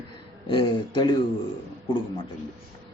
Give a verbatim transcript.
தெளிவு கொடுக்க மாட்டேங்குது.